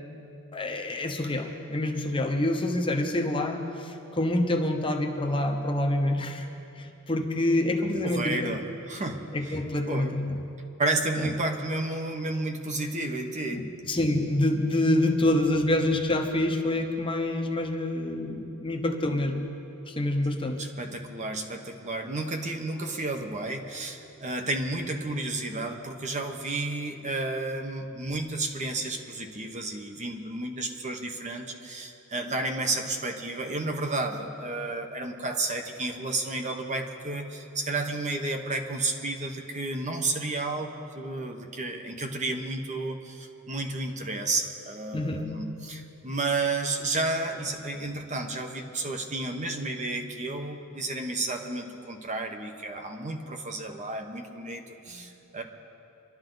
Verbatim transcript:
É é surreal, é mesmo surreal. E eu sou sincero, eu saí de lá com muita vontade de ir para lá para lá viver, porque é completamente diferente, Porreiro. é Pô, completamente diferente. parece ter um É. impacto mesmo, mesmo muito positivo em ti. Sim, de de de todas as viagens que já fiz foi a que mais mais me me impactou mesmo. Gostei mesmo bastante. Espetacular, espetacular. Nunca, tive, nunca fui a Dubai. Ah, tenho muita curiosidade porque já ouvi ah, muitas experiências positivas e vim de muitas pessoas diferentes a darem-me essa perspectiva. Eu, na verdade, ah, era um bocado cético em relação a ir ao Dubai porque se calhar tinha uma ideia pré-concebida de que não seria algo de, de que, em que eu teria muito, muito interesse. Uhum. Ah, mas já, entretanto, já ouvi de pessoas que tinham a mesma ideia que eu dizerem-me exatamente o contrário e que há muito para fazer lá, é muito bonito.